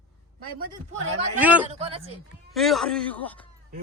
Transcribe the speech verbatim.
बाई मध्येच फोन आहे वाजला कोणाचे. ए अरे